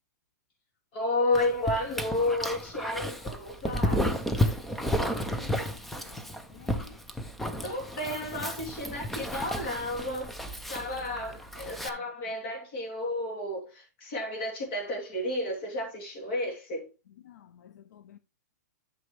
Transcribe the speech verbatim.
Oi, boa noite, Alisson. Tô vendo, tô assistindo aqui, dorando. Tava, eu tava vendo aqui o Se a Vida Te Der Tangerina. Você já assistiu esse? Não, mas eu tô bem.